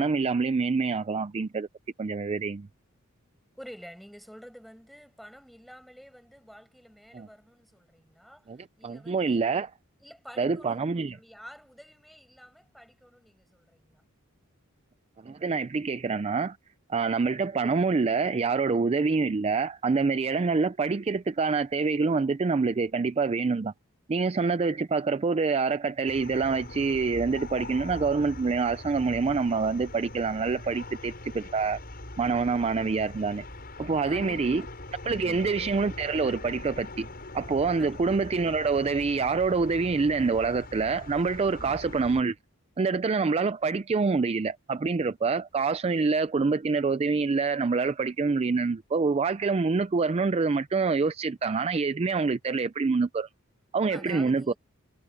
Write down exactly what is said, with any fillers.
பணம் இல்லாமலே மேன்மை ஆகலாம் அப்படின்றத பத்தி கொஞ்சம் விவரிங்க. புரியல. நீங்க சொல்றது வந்து பணம் இல்லாமலே வந்து வாழ்க்கையில மேல வரணும்னு சொல்றீங்களா? அது இல்ல பணமும் வந்து இல்ல, இல்ல அதாவது படிக்கணும். பணமும் இல்ல. யார் உதவியுமே இல்லாம படிக்கணும்னு நீங்க சொல்றீங்களா? அதாவது நான் எப்படி கேட்கிறேன்னா, அ நம்மள்ட்ட பணமும் இல்ல, யாரோட உதவியும் இல்ல. அந்த மாரி இடங்கள்ல படிக்கிறதுக்கான தேவைகளும் வந்துட்டு நம்மளுக்கு கண்டிப்பா வேணும் தான். நீங்க சொன்னத வச்சு பார்க்கிறப்போ ஒரு அறக்கட்டளை இதெல்லாம் வச்சு வந்துட்டு படிக்கணும்னா, கவர்மெண்ட் மூலியம் அரசாங்கம் மூலியமா நம்ம வந்து படிக்கலாம். நல்ல படித்து தேர்ச்சி பெற்ற மாணவனா, மாணவியா இருந்தான்னு. அப்போ அதே ஆமா. மாரி நம்மளுக்கு எந்த விஷயங்களும் தெரியல ஒரு படிப்ப பத்தி. அப்போ அந்த சரி. குடும்பத்தினரோட உதவி, யாரோட உதவியும் இல்ல இந்த உலகத்துல. நம்மள்ட்ட ஒரு காசு பணமும் இல்ல. அந்த இடத்துல நம்மளால படிக்கவும் முடியல. அப்படின்றப்ப காசும் இல்ல, குடும்பத்தினர் உதவியும் இல்ல, நம்மளால படிக்கவும் முடியலன்றப்போ, ஒரு வாழ்க்கையில முன்னுக்கு வரணும்ன்றத மட்டும் யோசிச்சிருக்காங்க. ஆனா எதுவுமே அவங்களுக்கு தெரியல எப்படி முன்னுக்கு வரணும். அவங்க எப்படி அதாவது முன்னுக்கு